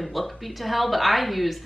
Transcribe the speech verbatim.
look beat to hell, but I use